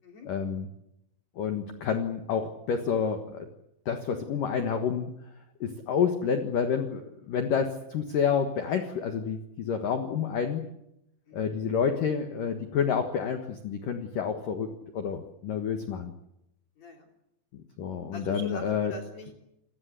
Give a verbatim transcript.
Mhm. ähm, und kann auch besser, äh, das, was um einen herum ist, ausblenden, weil wenn wenn das zu sehr beeinflu also die dieser Raum um einen, Mhm. äh, diese Leute, äh, die können ja auch beeinflussen. Die können dich ja auch verrückt oder nervös machen. Ja, ja. So und Also, dann, solange du äh das nicht